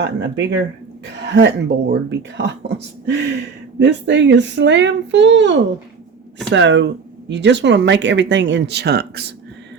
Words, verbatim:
gotten a bigger cutting board because this thing is slam full. So you just want to make everything in chunks.